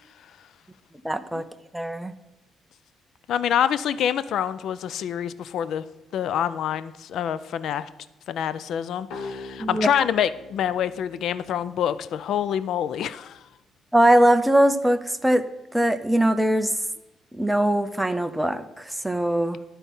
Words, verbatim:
That book either. I mean, obviously, Game of Thrones was a series before the the online uh, fanat fanaticism. I'm yeah. trying to make my way through the Game of Thrones books, but holy moly! Oh, I loved those books, but the, you know, there's no final book. So